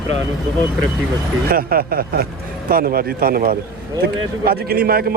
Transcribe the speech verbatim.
ਭਰਾ ਨੂੰ ਬਹੁਤ ਤਰੱਕੀ ਬਖਸ਼ੀ। ਧੰਨਵਾਦ ਜੀ, ਧੰਨਵਾਦ। ਅੱਜ ਕਿੰਨੀ ਮਾਇਕ